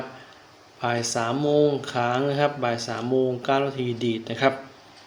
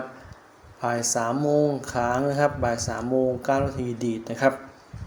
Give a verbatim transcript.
บ่ายสามโมงค้างนะครับบ่ายสามโมงเก้านาทีดีดนะครับ